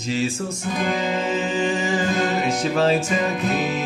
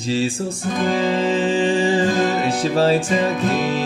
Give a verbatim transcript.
Jesus will ich weitergehen.